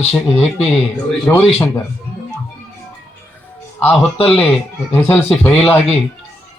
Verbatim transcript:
AP Gauri Shankar ಆ ಹೊತ್ತಲ್ಲಿ S L C fail ಆಗಿ